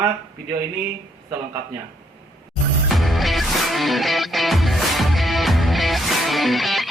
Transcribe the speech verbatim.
Video ini selengkapnya.